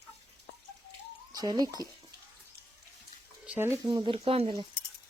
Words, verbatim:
చలికి చలికి ముదురు కాందులే